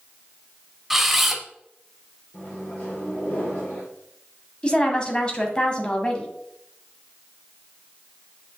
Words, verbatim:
You said I must have asked for a thousand already.